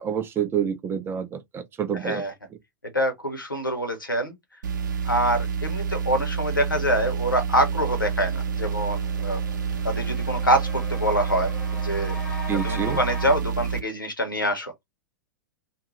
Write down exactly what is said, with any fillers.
অবশ্যই তৈরি করে দেওয়া দরকার ছোটবেলা হ্যাঁ, হ্যাঁ। থেকে। এটা খুবই সুন্দর বলেছেন। আর এমনিতে অনেক সময় দেখা যায় ওরা আগ্রহ দেখায় না। যেমন আ তাদের যদি কোন কাজ করতে বলা হয় যে, জি, "তুমি জি। দোকানে যাও, দোকান থেকে এই জিনিসটা নিয়ে আসো।"